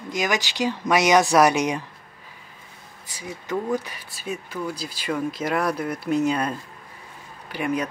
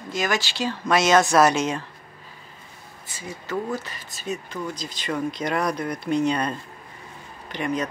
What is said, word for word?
Девочки, мои азалии цветут, цветут, девчонки, радуют меня. Прям я